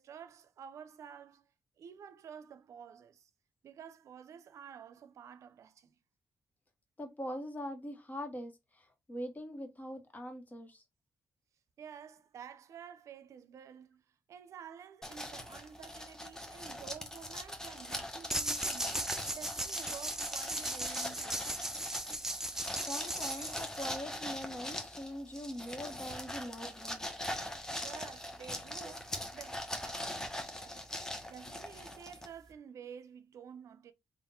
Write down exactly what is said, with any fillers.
trust ourselves, even trust the pauses, because pauses are also part of destiny. The pauses are the hardest, waiting without answers. Yes, that's where faith is built. In silence, in uncertainty, in those moments when nothing seems to move, destiny works quietly during the silence. Sometimes the quiet moments change you more than the loud ones. Yes, they do. Destiny reshapes us in ways we don't notice.